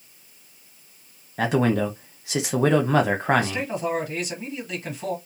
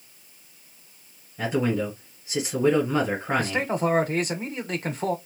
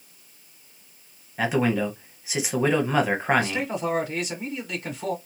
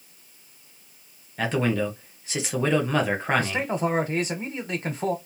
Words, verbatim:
At the window sits the widowed mother crying. The state authorities immediately conform.